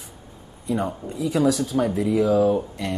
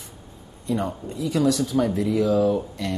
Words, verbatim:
you know, you can listen to my video and